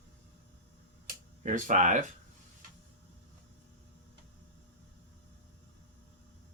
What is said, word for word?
Here's five.